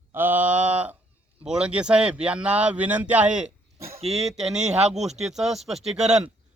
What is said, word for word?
बोळंगे साहेब यांना विनंती आहे की त्यांनी ह्या गोष्टीचं स्पष्टीकरण